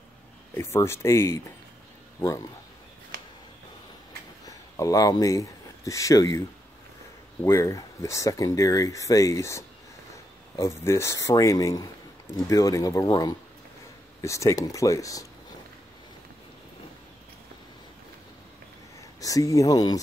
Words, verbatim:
a first aid room. Allow me to show you where the secondary phase of this framing and building of a room is taking place. C E Homes